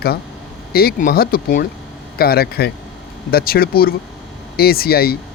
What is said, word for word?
का एक महत्वपूर्ण कारक है। दक्षिण पूर्व एशियाई